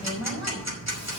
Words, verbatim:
in my life.